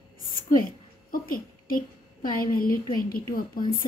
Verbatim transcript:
square. Okay, take pi value twenty-two upon